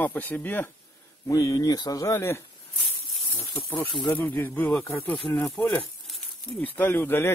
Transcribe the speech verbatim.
По себе мы ее не сажали, что в прошлом году здесь было картофельное поле, мы не стали удалять.